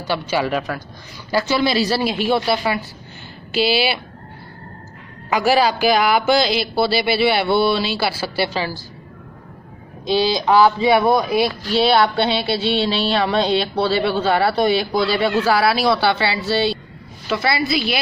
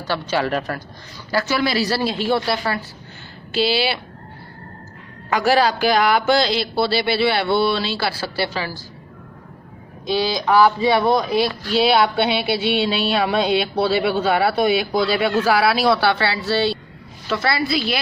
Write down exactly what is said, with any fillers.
तब चल रहा है फ्रेंड्स। एक्चुअल में रीज़न यही होता है फ्रेंड्स कि अगर आपके आप एक पौधे पे जो है वो नहीं कर सकते फ्रेंड्स, ये आप जो है वो एक ये आप कहें कि जी नहीं हम एक पौधे पे गुजारा, तो एक पौधे पे गुजारा नहीं होता फ्रेंड्स। तो फ्रेंड्स ये